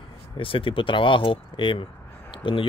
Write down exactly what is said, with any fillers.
ese tipo de trabajo. Eh, cuando yo